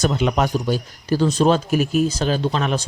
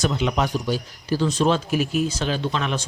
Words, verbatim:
भरला पाच रुपये. तिथून सुरुवात केली की सगळ्या दुकानाला